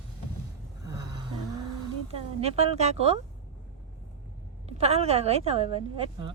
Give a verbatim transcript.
नेपाल गएको हो नेपाल गएको है तपाईँ पनि